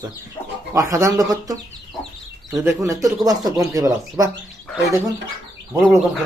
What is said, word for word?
অসাধারণ ব্যাপার তো। দেখুন এতটুকু বাচ্চা গম খেয়ে বেড়াচ্ছে, বাহ এই দেখুন বড় বড় গম খেয়ে